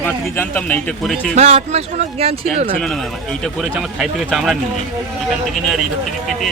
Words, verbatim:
মাস কি জানতাম না এইটা করেছে আট মাস কোনো জ্ঞান ছিল না ছিল না এইটা করেছে আমার থাই থেকে চামড়া নিয়ে এখান থেকে নিয়ে আর এইটা থেকে কেটে